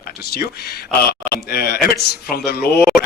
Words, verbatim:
matters to you, uh, um, uh, emits from the lower